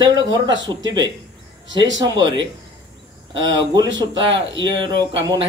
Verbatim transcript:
ଯେତେବେଳେ ଘରଟା ଶୁତିବେ ସେଇ ସମୟରେ ଗୋଲି ସୂତା ଇଏର କାମ ନାହିଁ।